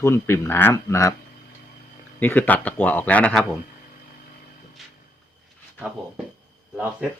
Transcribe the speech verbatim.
ทุ่นปิ่มน้ำนะครับนี่คือตัดตะกั่วออกแล้วนะครับผมครับผมเราเซต